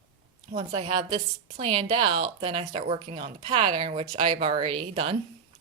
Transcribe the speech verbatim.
Once I have this planned out, then I start working on the pattern, which I've already done.